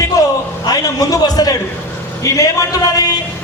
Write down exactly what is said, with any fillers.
ఆయన ముందుకు వస్తలేడు. ఈమెమంటున్నది